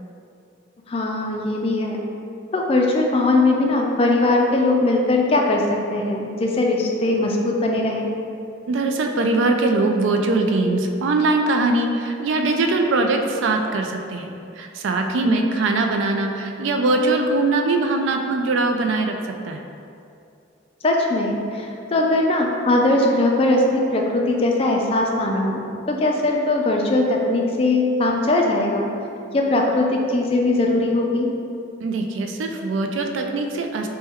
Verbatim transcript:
हाँ, ये भी है। तो वर्चुअल माहौल में भी ना परिवार के लोग मिलकर क्या कर सकते हैं, जिससे रिश्ते मजबूत बने रहे? दरअसल परिवार के लोग वर्चुअल गेम्स, ऑनलाइन कहानी या डिजिटल प्रोजेक्ट साथ कर सकते हैं। साथ ही में खाना बनाना या वर्चुअल घूमना भी भावनात्मक जुड़ाव बनाए रख सकता है। सच में? तो अगर ना आदर्श ग्रह पर असली प्रकृति जैसा एहसास ना मिले, तो क्या सिर्फ वर्चुअल तकनीक से काम चल जाएगा या प्राकृतिक चीजें भी जरूरी होगी? देखिए, सिर्फ वर्चुअल तकनीक से